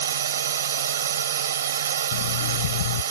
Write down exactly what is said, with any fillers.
(no speech)